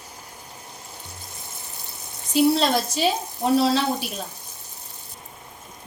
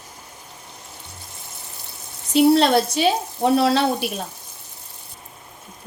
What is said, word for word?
சிம்மில் வச்சு ஒன்று ஒன்றா ஊற்றிக்கலாம்.